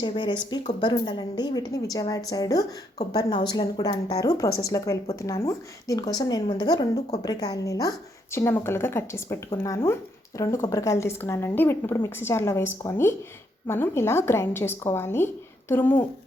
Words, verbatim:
చేయబోయే రెసిపీ కొబ్బరి ఉండలండి. వీటిని విజయవాడ సైడ్ కొబ్బరి నౌజులు అని కూడా అంటారు. ప్రాసెస్లోకి వెళ్ళిపోతున్నాను. దీనికోసం నేను ముందుగా రెండు కొబ్బరికాయలని ఇలా చిన్న ముక్కలుగా కట్ చేసి పెట్టుకున్నాను. రెండు కొబ్బరికాయలు తీసుకున్నానండి. వీటిని ఇప్పుడు మిక్సీ జార్లో వేసుకొని మనం ఇలా గ్రైండ్ చేసుకోవాలి. తురుము